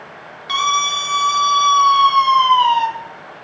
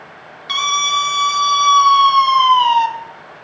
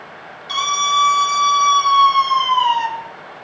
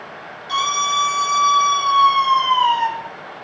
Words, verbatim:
(no speech)